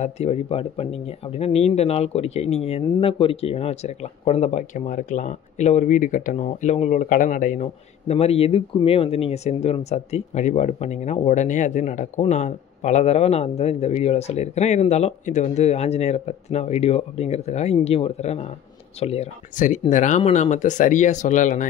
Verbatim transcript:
சாத்தி வழிபாடு பண்ணிங்க அப்படின்னா நீண்ட நாள் கோரிக்கை, நீங்கள் என்ன கோரிக்கை வேணால் வச்சுருக்கலாம். குழந்தை பாக்கியமாக இருக்கலாம், இல்லை ஒரு வீடு கட்டணும், இல்லை உங்களோட கடன் அடையணும், இந்த மாதிரி எதுக்குமே வந்து நீங்கள் செந்தூரம் சாத்தி வழிபாடு பண்ணிங்கன்னா உடனே அது நடக்கும். நான் பல தடவை நான் வந்து இந்த வீடியோவில் சொல்லியிருக்கிறேன். இருந்தாலும் இது வந்து ஆஞ்சநேயரை பற்றின வீடியோ அப்படிங்கிறதுக்காக இங்கேயும் ஒரு தடவை நான் சொல்லிடுறேன். சரி, இந்த ராமநாமத்தை சரியாக சொல்லலைன்னா